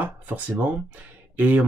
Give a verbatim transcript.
forcément. Et